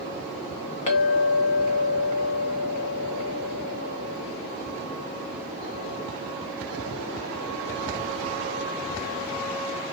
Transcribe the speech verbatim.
(no speech)